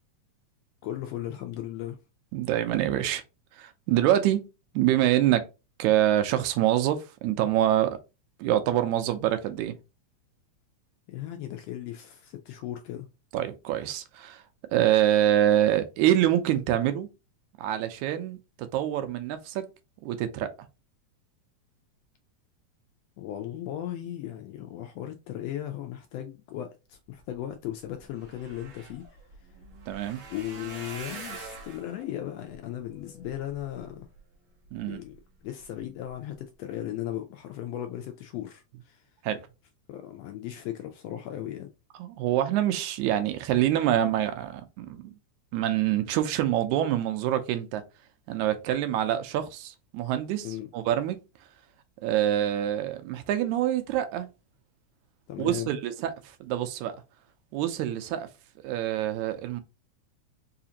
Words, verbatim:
كله فل الحمد لله. دايما يا باشا. دلوقتي بما انك آه، شخص موظف، انت مو... يعتبر موظف بقالك قد ايه؟ يعني داخل لي في ست شهور كده. طيب كويس. آه... ايه اللي ممكن تعمله علشان تطور من نفسك وتترقى؟ والله يعني هو حوار الترقية هو محتاج وقت محتاج وقت وثبات في المكان اللي انت فيه. تمام. ويعني استمرارية بقى، يعني انا بالنسبة لي انا مم. يعني لسه بعيد قوي عن حتة الترقية، لان انا ب- حرفيا بقولك بقالي ست شهور. حلو. فما عنديش فكرة بصراحة قوي يعني. هو احنا مش يعني خلينا ما ما ما نشوفش الموضوع من منظورك انت. انا بتكلم على شخص مهندس مم. مبرمج، آه، محتاج ان هو يترقى. وصل تمام. لسقف، ده بص بقى، وصل لسقف آه الم...